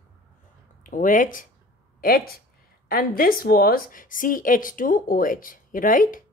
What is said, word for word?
OH, H, and this was C H two O H, right?